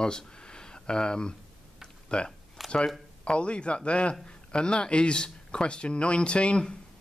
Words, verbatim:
was um, there. So I'll leave that there, and that is question nineteen.